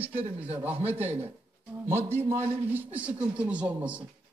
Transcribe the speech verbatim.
Müşterimize rahmet eyle. Maddi manevi hiçbir sıkıntımız olmasın.